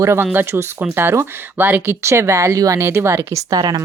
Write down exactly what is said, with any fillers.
గౌరవంగా చూసుకుంటారు, వారికి ఇచ్చే వాల్యూ అనేది వారికి ఇస్తారన్నమాట.